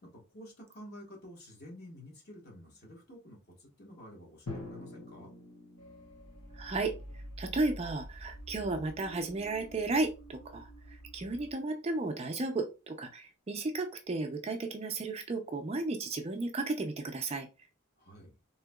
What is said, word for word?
なんかこうした考え方を自然に身につけるためのセルフトークのコツっていうのがあれば教えてもらえませんか？はい。例えば、今日はまた始められて偉いとか、急に止まっても大丈夫とか、短くて具体的なセルフトークを毎日自分にかけてみてください。はい。